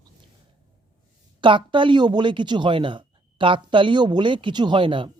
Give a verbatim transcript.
কাকতালীয় বলে কিছু হয় না, কাকতালীয় বলে কিছু হয় না।